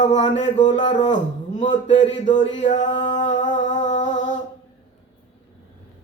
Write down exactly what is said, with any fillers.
বানে গোলা রহমতেরি দরিয়া